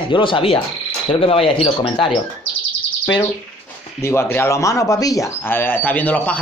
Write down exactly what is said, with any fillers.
Yo lo sabía. Sé lo que me vaya a decir en los comentarios. Pero, digo, a criarlo a mano, papilla. Está viendo los pájaros.